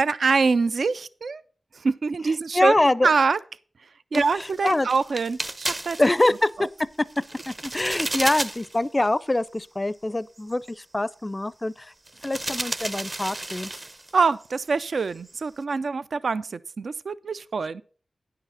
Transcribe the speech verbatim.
Deine Einsichten in diesen schönen Ja, da Tag. Ja, ich will da jetzt auch hin. Ich habe da jetzt auch Lust drauf. Ja, ich danke dir auch für das Gespräch. Das hat wirklich Spaß gemacht und vielleicht können wir uns ja beim Park sehen. Oh, das wäre schön. So gemeinsam auf der Bank sitzen. Das würde mich freuen.